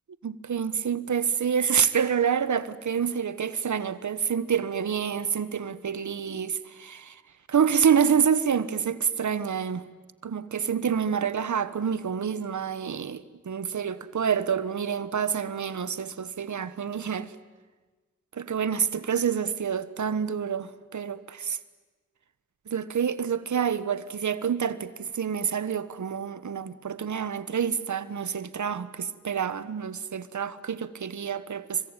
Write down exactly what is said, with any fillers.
Ok, sí, pues sí, eso espero la verdad, porque en serio que extraño pues sentirme bien, sentirme feliz, como que es una sensación que se extraña, como que sentirme más relajada conmigo misma y en serio que poder dormir en paz al menos, eso sería genial, porque bueno, este proceso ha sido tan duro, pero pues es lo que, es lo que hay. Igual quisiera contarte que sí me salió como un- una oportunidad, una entrevista, no es el trabajo que esperaba, no es el trabajo que yo quería, pero pues